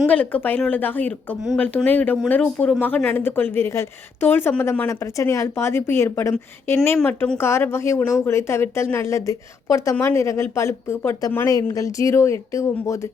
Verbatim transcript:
உங்களுக்கு பயனுள்ளதாக இருக்கும். உங்கள் துணையிடம் உணர்வுபூர்வமாக நடந்து கொள்வீர்கள். தோல் சம்பந்தமான பிரச்சனையால் பாதிப்பு ஏற்படும். எண்ணெய் மற்றும் கார வகை உணவுகளை தவிர்த்தல் நல்லது. பொருத்தமான நிறங்கள் பழுப்பு. பொருத்தமான எண்கள் ஜீரோ எட்டு ஒம்பது.